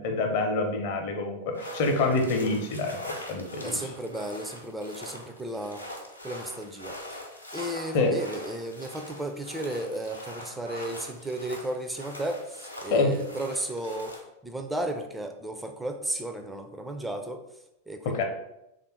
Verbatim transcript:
ed è bello abbinarli comunque. Sono ricordi felici, dai. Felici. È sempre bello, è sempre bello, c'è sempre quella, quella nostalgia. E sì. Va bene, eh, mi ha fatto piacere eh, attraversare il sentiero dei ricordi insieme a te, eh, sì. Però adesso devo andare perché devo fare colazione che non ho ancora mangiato. E quindi... Ok.